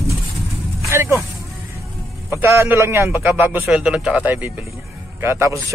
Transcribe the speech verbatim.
Ay ko. Pagka ano lang yan, pagka bago sweldo lang tsaka tayo bibili niyan. Tapos